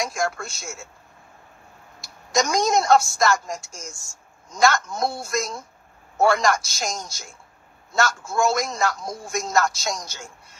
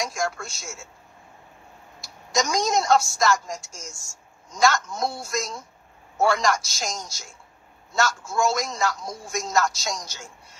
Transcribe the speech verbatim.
Thank you. I appreciate it. The meaning of stagnant is not moving or not changing. Not growing, not moving, not changing.